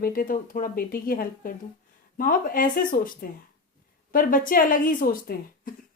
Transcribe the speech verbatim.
बेटे तो थोड़ा बेटे की हेल्प कर दूं। माँ बाप ऐसे सोचते हैं, पर बच्चे अलग ही सोचते हैं।